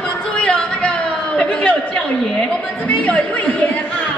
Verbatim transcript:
我们注意了，那个可不可以给我叫爷？我们这边有一位爷啊。